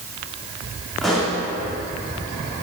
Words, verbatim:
(no speech)